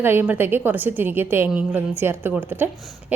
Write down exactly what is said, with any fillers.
കഴിയുമ്പോഴത്തേക്ക് കുറച്ച് തിരികെ തേങ്ങയും കൂടെ ഒന്ന് ചേർത്ത് കൊടുത്തിട്ട്